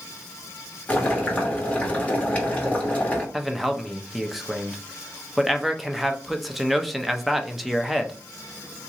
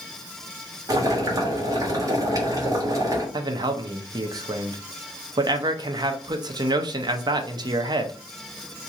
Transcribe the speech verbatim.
Heaven help me, he exclaimed. Whatever can have put such a notion as that into your head?